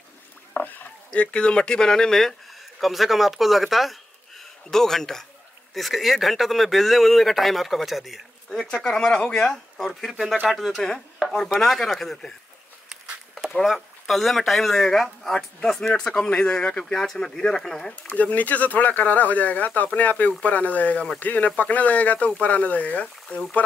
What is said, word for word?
एक किलो मट्ठी बनाने में कम से कम आपको लगता दो घंटा, तो इसके एक घंटा तो मैं बेलने वेलने का टाइम आपका बचा दिया। तो एक चक्कर हमारा हो गया और फिर पेंदा काट देते हैं और बना के रख देते हैं। थोड़ा तलने में टाइम लगेगा, आठ दस मिनट से कम नहीं लगेगा क्योंकि आँच हमें धीरे रखना है। जब नीचे से थोड़ा करारा हो जाएगा तो अपने आप ये ऊपर आने लगेगा मट्ठी, यानी पकने लगेगा तो ऊपर आने लगेगा। तो ऊपर